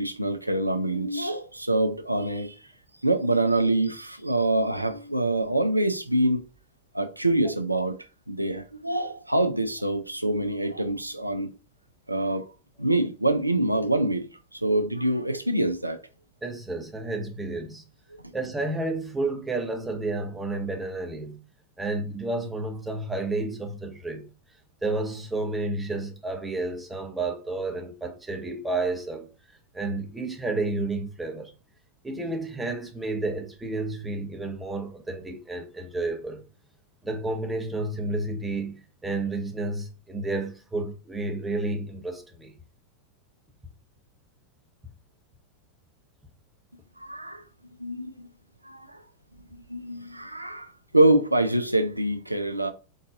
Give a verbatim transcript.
Traditional Kerala meals served on a you know banana leaf. Uh, I have uh, always been uh, curious about the how they serve so many items on uh, meal one in ma- one meal. So did you experience that? Yes, yes, I had experience. Yes, I had a full Kerala Sadhya on a banana leaf, and it was one of the highlights of the trip. There were so many dishes: avial, sambar, thoran, pachadi, payasam, and each had a unique flavor. Eating with hands made the experience feel even more authentic and enjoyable. The combination of simplicity and richness in their food re- really impressed me. Oh, as you said, the Kerala.